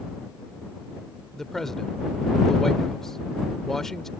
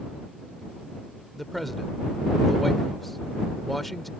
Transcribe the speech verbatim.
The President, the White House, Washington.